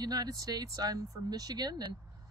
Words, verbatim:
United States. I'm from Michigan, and